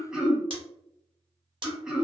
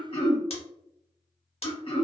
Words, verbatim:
(no speech)